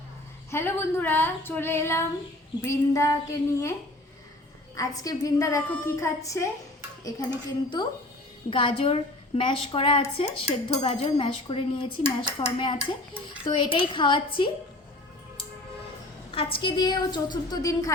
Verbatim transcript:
Hello বন্ধুরা, চলে এলাম বৃন্দাকে নিয়ে। আজকে বৃন্দা দেখো কি খাচ্ছে। এখানে কিন্তু গাজর ম্যাশ করা আছে, সেদ্ধ গাজর ম্যাশ করে নিয়েছি, ম্যাশ ফর্মে আছে, তো এটাই খাওয়াচ্ছি। আজকে দিয়ে ও চতুর্থ দিন